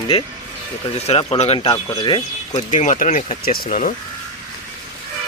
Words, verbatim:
ఇది ఇక్కడ చూస్తారా పొనగంటి ఆకుకూర, ఇది కొద్దిగా మాత్రం నేను కట్ చేస్తున్నాను.